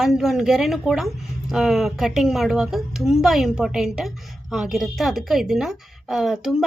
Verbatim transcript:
ಒಂದು ಒಂದು ಗೆರೆನೂ ಕೂಡ ಕಟ್ಟಿಂಗ್ ಮಾಡುವಾಗ ತುಂಬ ಇಂಪಾರ್ಟೆಂಟ್ ಆಗಿರುತ್ತೆ. ಅದಕ್ಕೆ ಇದನ್ನು ತುಂಬ